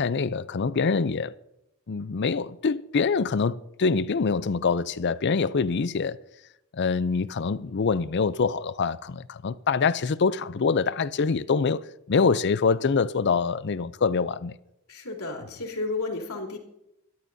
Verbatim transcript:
太那个，可能别人也，嗯，没有对别人可能对你并没有这么高的期待，别人也会理解，呃，你可能如果你没有做好的话，可能可能大家其实都差不多的，大家其实也都没有没有谁说真的做到那种特别完美。是的，其实如果你放低